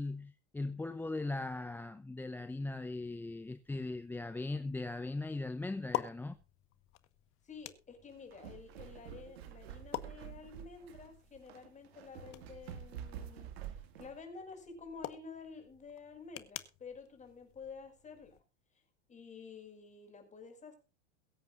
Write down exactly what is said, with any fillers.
el polvo de la, de la harina de, este, de, de, ave, de avena y de almendra, ¿era, no? Sí, es que mira, el, el, la, la harina de almendras generalmente la venden, la venden así como harina de, de almendras, pero tú también puedes hacerla y la puedes